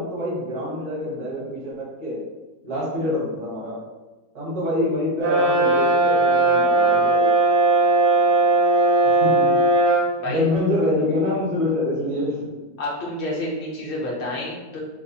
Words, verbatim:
हम तो भाई ग्राउंड में जाके ड्राइवर के पीछे रख के, लास्ट पीरियड होता था हमारा, हम तो भाई वहीं पे आराम से म्यूजिक पे अपना गेम खेलते थे फिर। भाई एडवेंचर रह चुके हैं ना हम शुरू से, इसलिए। अब तुम जैसे इतनी चीजें बताई तो